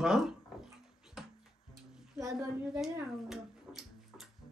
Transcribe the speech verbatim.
No? La dolce dell'angolo.